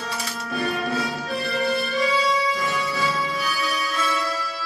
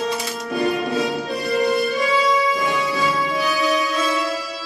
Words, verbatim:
(no speech)